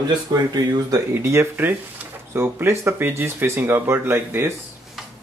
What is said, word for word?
I'm just going to use the A D F tray. So place the pages facing upward like this.